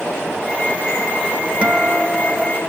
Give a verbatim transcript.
(no speech)